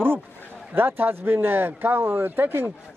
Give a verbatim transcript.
group that has been uh, taking